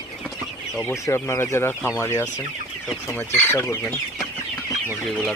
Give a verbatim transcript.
অবশ্যই আপনারা যারা খামারি আছেন সবসময় চেষ্টা করবেন মুরগিগুলা